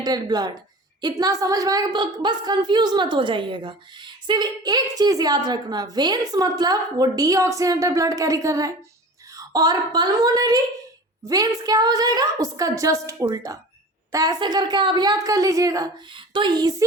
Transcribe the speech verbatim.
Blood, इतना समझ में आएगा, बस कंफ्यूज मत हो जाइएगा। सिर्फ एक चीज याद रखना, वेन्स मतलब वो डीऑक्सीजनेटेड ब्लड कैरी कर रहा है, और पल्मोनरी वेन्स क्या हो जाएगा, उसका जस्ट उल्टा। तो ऐसे करके आप याद कर लीजिएगा। तो इसी